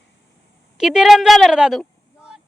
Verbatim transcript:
किती रन झालं रे दादू?